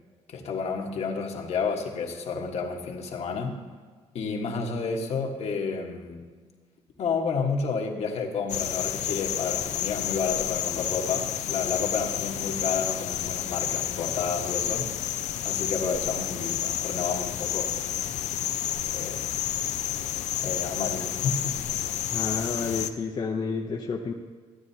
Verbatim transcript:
que está bueno, a unos kilómetros de Santiago, así que eso seguramente vamos el fin de semana. Y más allá de eso, eh, no, bueno, mucho hay viaje de compras. La verdad que Chile para la Argentina es muy barato para comprar ropa. La, la ropa en Argentina es muy cara, no tenemos buenas marcas importadas y eso. Así que aprovechamos y renovamos un poco eh, el armario. Ah, vale, sí, te dan ahí de shopping.